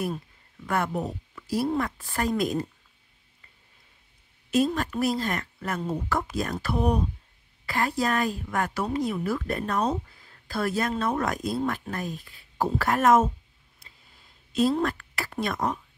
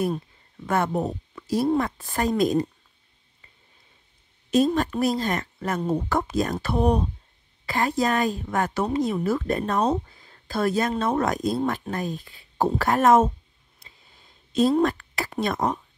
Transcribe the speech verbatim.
và bột yến mạch xay mịn. Yến mạch nguyên hạt là ngũ cốc dạng thô, khá dai và tốn nhiều nước để nấu. Thời gian nấu loại yến mạch này cũng khá lâu. Yến mạch cắt nhỏ